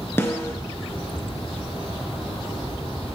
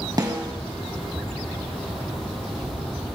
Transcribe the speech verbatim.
(no speech)